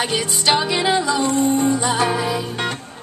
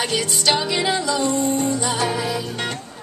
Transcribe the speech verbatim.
I get stuck in a low light.